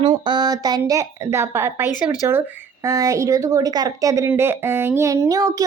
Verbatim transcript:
തൻ്റെ ഇതാ പൈസ പിടിച്ചോളൂ, ഇരുപത് കോടി കറക്റ്റ് അതിലുണ്ട്, ഇനി എണ്ണി നോക്കി